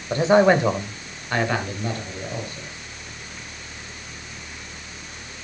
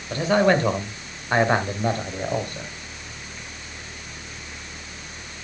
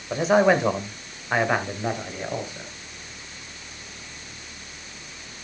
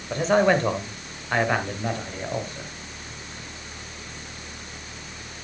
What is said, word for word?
But as I went on, I abandoned that idea also.